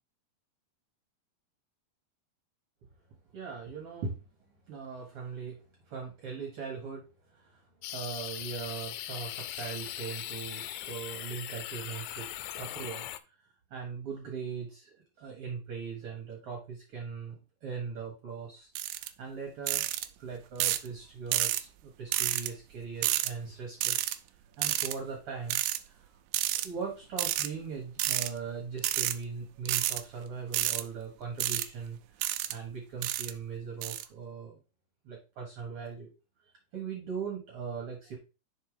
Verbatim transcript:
Yeah, you know, uh, from le- from early childhood, uh, we are uh, subtle trained to uh, link achievements with approval and good grades uh, in praise and uh, trophies can earn the applause and later like a prestigious prestigious careers and respect and over the time work stops being a, uh, just a mean, means of survival or the contribution and becomes a measure of uh, like personal value. Like we don't uh, like